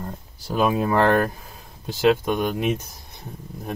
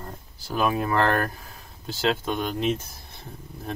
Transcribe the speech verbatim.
Zolang je maar beseft dat het niet